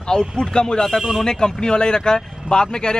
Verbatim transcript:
Output कम हो जाता है तो उन्होंने कंपनी वाला ही रखा है। बाद में कह रहे